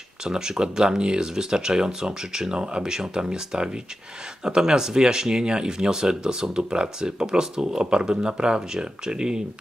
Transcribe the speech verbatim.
co na przykład dla mnie jest wystarczającą przyczyną, aby się tam nie stawić. Natomiast wyjaśnienia i wniosek do Sądu Pracy po prostu oparłbym na prawdzie, czyli